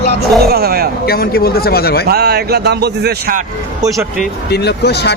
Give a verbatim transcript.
সুযোগ আছে ভাইয়া। কেমন কি বলতেছে বাজার ভাই? ভাই এগুলা দাম বলতেছে ষাট পঁয়ষট্টি তিন লক্ষ ষাট